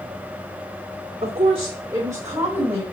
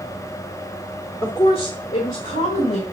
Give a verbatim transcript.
Of course, it was commonly